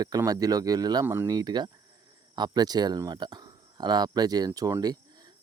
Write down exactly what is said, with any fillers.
రెక్కల మధ్యలోకి వెళ్ళేలా మనం నీట్గా అప్లై చేయాలన్నమాట. అలా అప్లై చేయండి. చూడండి